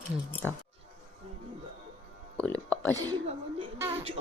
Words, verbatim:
হুম দাও। বলে বাবা